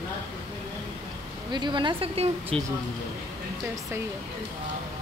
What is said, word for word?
Video बना सकती हूँ? जी जी जी, सही है।